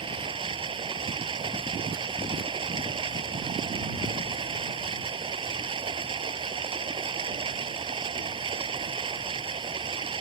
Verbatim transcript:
(no speech)